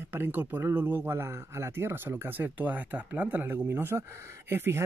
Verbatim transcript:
para incorporarlo luego a la, a la tierra. O sea, lo que hace todas estas plantas, las leguminosas, es fijar